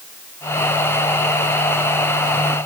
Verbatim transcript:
(no speech)